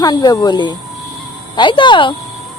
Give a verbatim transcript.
আনবে বলে, তাই তো?